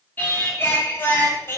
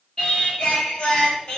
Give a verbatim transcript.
(no speech)